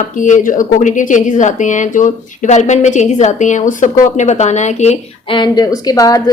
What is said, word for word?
आपकी ये जो कॉग्निटिव चेंजेस आते हैं, जो डेवलपमेंट में चेंजेस आते हैं, उस सबको अपने बताना है कि एंड उसके बाद